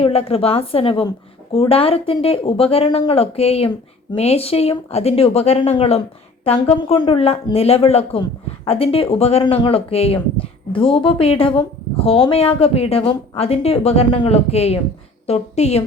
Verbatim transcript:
ുള്ള കൃപാസനവും കൂടാരത്തിൻ്റെ ഉപകരണങ്ങളൊക്കെയും മേശയും അതിൻ്റെ ഉപകരണങ്ങളും തങ്കം കൊണ്ടുള്ള നിലവിളക്കും അതിൻ്റെ ഉപകരണങ്ങളൊക്കെയും ധൂപപീഠവും ഹോമയാഗപീഠവും അതിൻ്റെ ഉപകരണങ്ങളൊക്കെയും തൊട്ടിയും